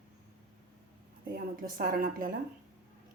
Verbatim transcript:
यामधलं सारण आपल्याला